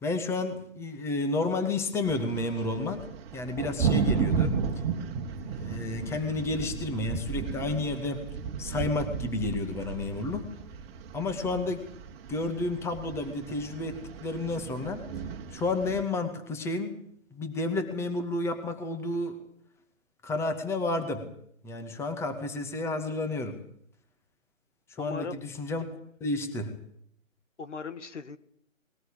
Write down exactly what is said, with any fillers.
Ben şu an e, normalde istemiyordum memur olmak. Yani biraz şey geliyordu. E, kendini geliştirmeye, sürekli aynı yerde saymak gibi geliyordu bana memurluk. Ama şu anda gördüğüm tabloda bir de tecrübe ettiklerimden sonra şu anda en mantıklı şeyin bir devlet memurluğu yapmak olduğu kanaatine vardım. Yani şu an K P S S'ye hazırlanıyorum. Şu Umarım, andaki düşüncem değişti. Umarım istediğin